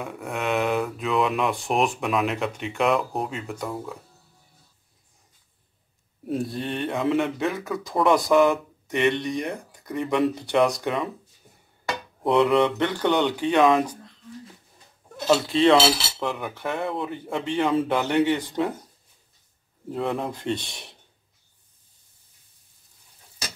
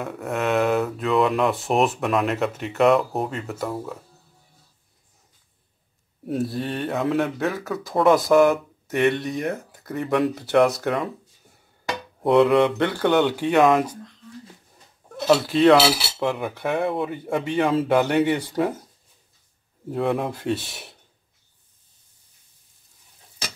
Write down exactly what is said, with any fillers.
जो है ना सॉस बनाने का तरीका वो भी बताऊंगा जी। हमने बिल्कुल थोड़ा सा तेल लिया है, तकरीबन पचास ग्राम, और बिल्कुल हल्की आंच हल्की आंच पर रखा है। और अभी हम डालेंगे इसमें जो है ना फिश।